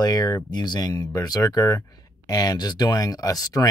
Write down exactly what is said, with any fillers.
player using Berserker and just doing a string